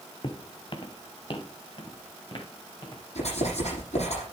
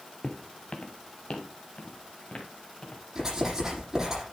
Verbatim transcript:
(no speech)